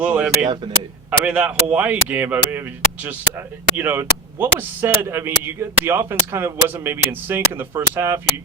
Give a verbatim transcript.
Well, I mean, definite. I mean, that Hawaii game, I mean, just, you know, what was said, I mean, you, the offense kind of wasn't maybe in sync in the first half. You,